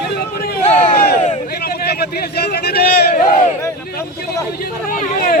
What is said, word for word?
ಮುಖ್ಯಮಂತ್ರಿ